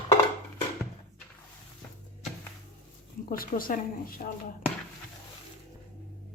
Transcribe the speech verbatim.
نكسكسها هنا ان شاء الله.